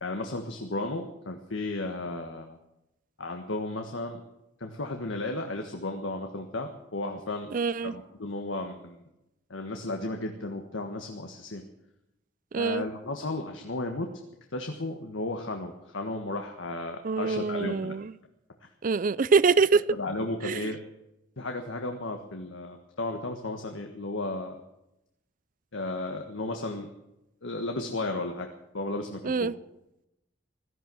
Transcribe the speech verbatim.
يعني مثلا في سوبرانو كان في آه، عندهم مثلا، كان في واحد من العيله، عيله سوبرانو ده مثلا بتاع، هو حرفيا كان امم. المفروض ان هو من يعني من الناس القديمه جدا وبتاع والناس المؤسسين. آه، اللي امم. حصل عشان هو يموت اكتشفوا ان هو خانهم خانهم وراح آه، ارشد عليهم من الاخر. امم. امم. ارشد عليهم وكان ايه، في حاجه في حاجه هم في المجتمع بتاعهم اسمها مثلا ايه اللي هو آه، ان هو مثلا لابس واير ولا حاجه، هو لابس ميكروفون.